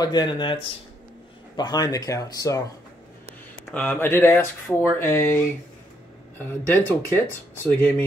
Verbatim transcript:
Plug that in, that's behind the couch. So um, I did ask for a, a dental kit, so they gave me